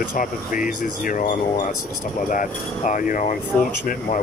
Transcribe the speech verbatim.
The type of visas you're on, all that sort of stuff like that. Uh, you know, unfortunate in my